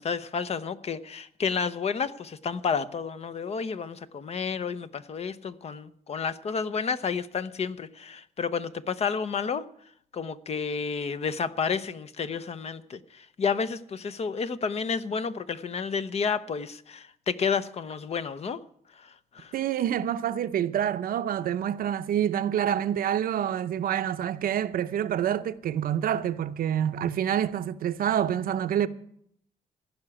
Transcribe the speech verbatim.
amistades falsas, ¿no? Que, que las buenas pues están para todo, ¿no? De, oye, vamos a comer, hoy me pasó esto, con, con las cosas buenas ahí están siempre, pero cuando te pasa algo malo, como que desaparecen misteriosamente. Y a veces pues eso, eso también es bueno porque al final del día pues te quedas con los buenos, ¿no? Sí, es más fácil filtrar, ¿no? Cuando te muestran así tan claramente algo, decís, bueno, ¿sabes qué? Prefiero perderte que encontrarte, porque al final estás estresado pensando qué le